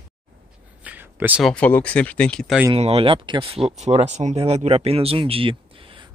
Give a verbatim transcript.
O pessoal falou que sempre tem que estar indo lá olhar, porque a floração dela dura apenas um dia.